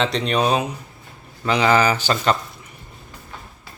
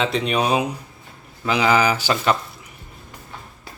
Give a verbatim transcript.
natin yung mga sangkap.